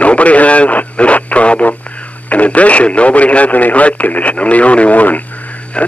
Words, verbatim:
Nobody has this problem. In addition, nobody has any heart condition. I'm the only one.